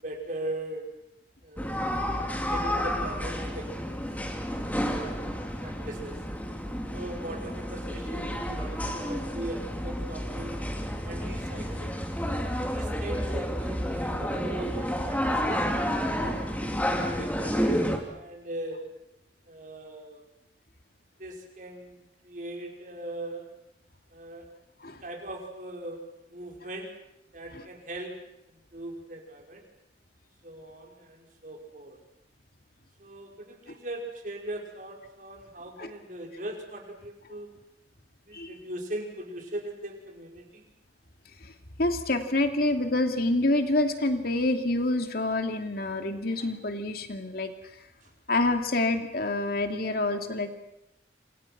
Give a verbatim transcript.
better uh, this is that can help improve the environment, so on and so forth. So, could you please uh, share your thoughts on how can individuals contribute to re- reducing pollution in their community? Yes, definitely, because individuals can play a huge role in uh, reducing pollution. Like I have said uh, earlier, also, like